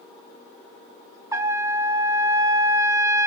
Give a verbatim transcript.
(no speech)